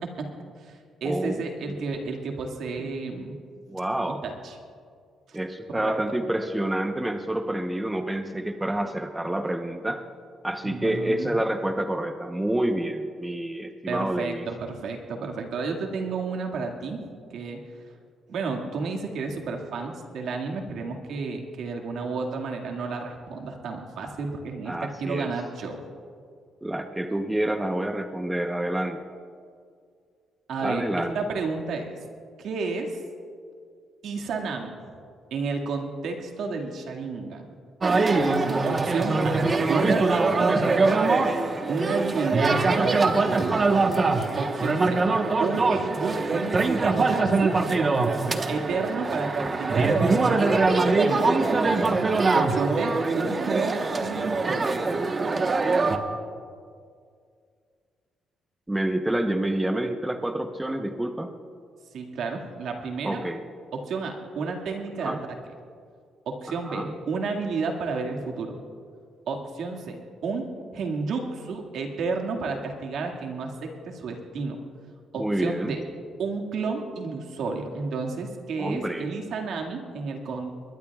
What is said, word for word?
Ese es Oh, el que, el que posee mm, wow. Itachi. Eso está bastante impresionante, me ha sorprendido, no pensé que fueras a acertar la pregunta. Así que esa es la Mm, respuesta correcta. Muy bien, mi estimado Perfecto, Lewis. perfecto, perfecto. Ahora yo te tengo una para ti que, bueno, tú me dices que eres super fans del anime, esperemos que, que de alguna u otra manera no la respondas tan fácil porque en esta Así quiero ganar es. yo. Las que tú quieras las voy a responder. Adelante, A ver, esta adelante. pregunta es, ¿qué es Izanami en el contexto del Sharingan? Ahí, Opción A, visto una ronda de Sergio Ramos, un que Chunin. hace que la falta es para el Barça. Por el marcador dos dos, treinta faltas en el partido. Eterno para el Cortinero. diecinueve del Real Madrid, once del Barcelona. Opción B, Me dijiste la, ya me, ya me dijiste las cuatro opciones, disculpa. sí, claro. La Ok. primera, opción A, una técnica de Ajá. ataque. Opción B, Ajá. una habilidad para ver el futuro. Opción C, un genjutsu eterno para castigar a quien no acepte su destino. Muy Opción bien. D, un clon ilusorio. Entonces, ¿qué es el Hombre, Izanami en el, con-